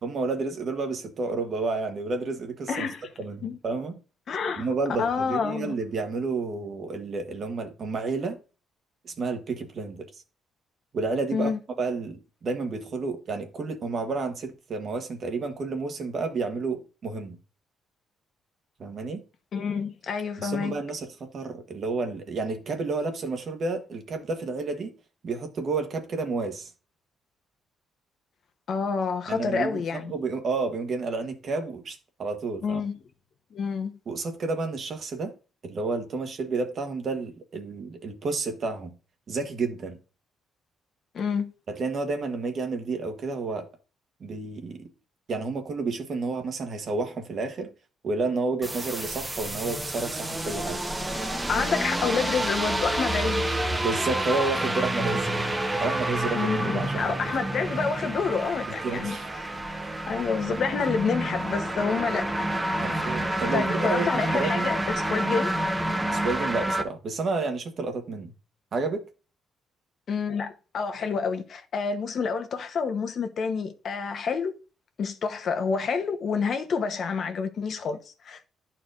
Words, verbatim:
هم ولاد رزق دول بقى بس بتوع اوروبا بقى، يعني ولاد رزق دي قصه مستقله منهم، فاهمه؟ هم بقى البلطجيه اه. اللي بيعملوا اللي اللي هم هم عيله اسمها البيكي بلندرز. والعيله دي بقى امم. هم بقى ال... دايما بيدخلوا، يعني كل هم عباره عن ست مواسم تقريبا، كل موسم بقى بيعملوا مهمه، فاهماني؟ امم، ايوه بس هم بقى الناس فهمك. الخطر اللي هو ال... يعني الكاب اللي هو لابسه المشهور ده، الكاب ده في العيله دي بيحطوا جوه الكاب كده مواس. اه، يعني خطر لما بيجوا قوي يعني. يتخانقوا بيقوم اه بيقوم جايين قلعين الكاب وشت على طول، فاهم؟ امم. امم. وقصاد كده بقى ان الشخص ده اللي هو توماس شيلبي ده بتاعهم ده ال... ال... البوس بتاعهم ذكي جدا. امم. هتلاقي ان هو دايما لما يجي يعمل ديل او كده هو بي يعني هما كله بيشوف ان هو مثلا هيسوحهم في الاخر، ويلاقي ان هو وجهة نظره اللي صح، وان هو بيتصرف صح في كل حاجه. عندك حق، اولاد رزق برضه احمد عز. بالظبط، هو واخد دور احمد عز بقى. احمد عز ده اللي امم، بعشقه أو بقى. احمد عز بقى واخد دوره، اه لا بالظبط. يعني. ايوه بالظبط، احنا اللي بننحت بس هما لا. حرفيا. طب طيب انت اتفرجت على اخر اتفرجت حاجه سكواد جيم؟ سكويد جيم؟ لا بصراحه، بس انا يعني شفت لقطات منه. عجبك؟ امم، لا اه حلو قوي. آه الموسم الاول تحفه، والموسم الثاني آه حلو. مش تحفه، هو حلو ونهايته بشعه، ما عجبتنيش خالص.